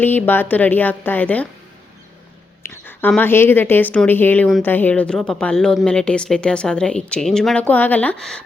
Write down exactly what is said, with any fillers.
ಈ ಬಾತು ರೆಡಿ ಆಗ್ತಾ ಇದೆ. ಅಮ್ಮ ಹೇಗಿದೆ ಟೇಸ್ಟ್ ನೋಡಿ ಹೇಳಿ ಅಂತ ಹೇಳಿದ್ರು. ಪಾಪ ಅಲ್ಲೋದ್ಮೇಲೆ ಟೇಸ್ಟ್ ವ್ಯತ್ಯಾಸ ಆದರೆ ಈಗ ಚೇಂಜ್ ಮಾಡೋಕ್ಕೂ ಆಗಲ್ಲ,